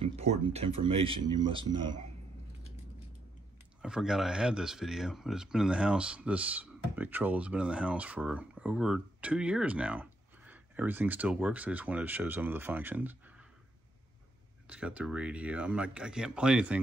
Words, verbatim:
important information you must know. I forgot I had this video, but it's been in the house. This Victrola has been in the house for over two years now. Everything still works. I just wanted to show some of the functions. It's got the radio. I'm not, I can't play anything